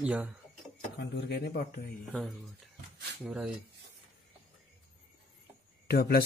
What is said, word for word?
Iya. Kontur kene padha iki. Heeh. Ora iki. dua belas